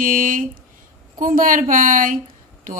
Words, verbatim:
કુંભાર ભાઈ, તો